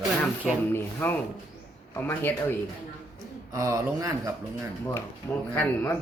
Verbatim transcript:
น้ำส้มนี่เฮาเอามาเฮ็ดเอาเองอ๋อโรงงานครับโรงงานบ่บ่คั่นมา